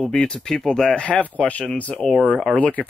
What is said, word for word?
will be to people that have questions or are looking for